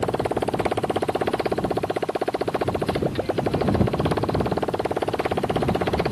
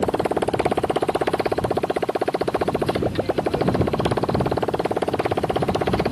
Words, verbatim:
(no speech)